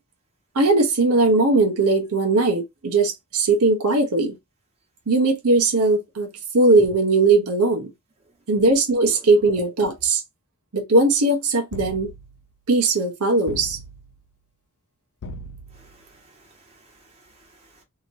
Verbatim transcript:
I had a similar moment late one night, just sitting quietly. You meet yourself out fully when you live alone, and there's no escaping your thoughts. But once you accept them, peace will follows.